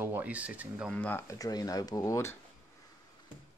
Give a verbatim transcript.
What he's sitting on that Adreno board.